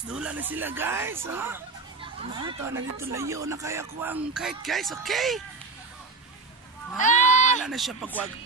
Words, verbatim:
Dula na sila guys, oh. Ito, nandito layo na kaya ko ang kite guys, okay? Ah, wala na siya pagwag.